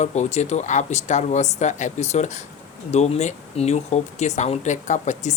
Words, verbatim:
पर पहुँचे तो आप स्टार वॉर्स का एपिसोड दो में न्यू होप के साउंड ट्रैक का पच्चीस